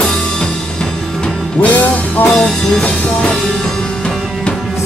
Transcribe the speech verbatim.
We're all too sorry.